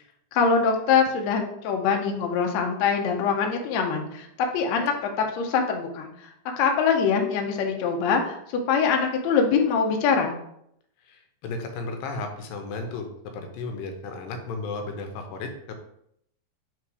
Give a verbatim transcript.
Kalau dokter sudah coba nih ngobrol santai dan ruangannya tuh nyaman, tapi anak tetap susah terbuka. Maka apa lagi ya yang bisa dicoba supaya anak itu lebih mau bicara? Pendekatan bertahap bisa membantu, seperti membiarkan anak membawa benda favorit ke